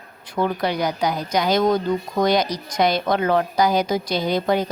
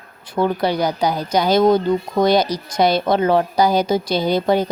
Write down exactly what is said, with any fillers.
छोड़ कर जाता है, चाहे वो दुख हो या इच्छाएं, और लौटता है तो चेहरे पर एक